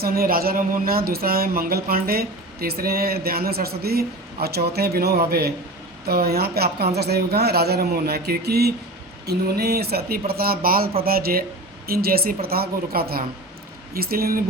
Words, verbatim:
राजा राम मोहन, दूसरा है मंगल पांडे, तीसरे हैं दयानंद सरस्वती और चौथे हैं विनोद भावे। तो यहाँ पे आपका आंसर सही होगा राजा राम मोहन है, क्योंकि इन्होंने सती प्रथा, बाल प्रथा जे इन जैसी प्रथा को रोका था, इसलिए